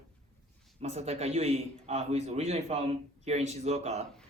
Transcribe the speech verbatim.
Masataka Yui, uh, who is originally from here in Shizuoka,